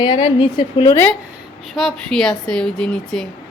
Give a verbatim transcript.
এরা নিচে ফ্লোরে সব শুয়ে আছে ওই যে নিচে।